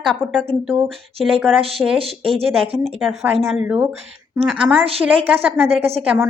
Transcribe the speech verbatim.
কাপড়টা কিন্তু সেলাই করা শেষ। এই যে দেখেন এটার ফাইনাল লুক। আমার সেলাই কাজ আপনাদের কাছে কেমন